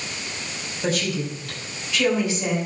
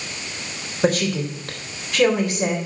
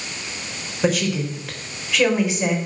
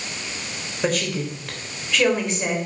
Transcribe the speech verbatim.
But she didn't. She only said,